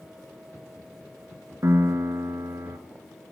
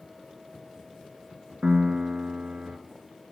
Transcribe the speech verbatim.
(no speech)